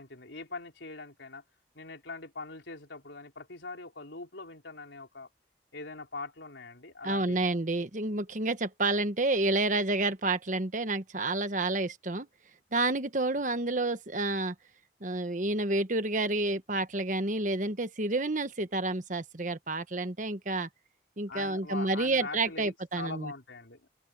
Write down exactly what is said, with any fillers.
చెంది. ఏ పని చేయడానికైనా నేను ఎట్లాంటి పనులు చేసేటప్పుడు గానీ, ప్రతిసారి ఒక లూప్‌లో వింటాననే ఒక ఏదైనా పాటలున్నాయండి ఆ! అలాంటి? ఉన్నాయండి. జింగ్ ముఖ్యంగా చెప్పాలంటే 'ఇళయరాజా' గారి పాటలంటే నాకు చాలా చాలా ఇష్టం. దానికి తోడు అందులో స్ ఆహ్, ఆహ్, ఈయన 'వేటూరి' గారి పాటలు గాని, లేదంటే 'సిరివెన్నెల సీతారామ శాస్త్రి' గారి పాటలంటే ఇంకా, ఇంకా, ఆయన ఇంకా వ మరీ ఆయన రాసే అట్రాక్ట్ లిరిక్స్ చాలా అయిపోతాననమాట. బావుంటాయండి.